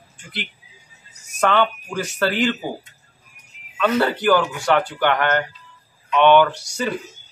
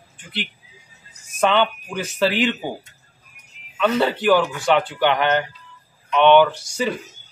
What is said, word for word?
क्योंकि सांप पूरे शरीर को अंदर की ओर घुसा चुका है और सिर्फ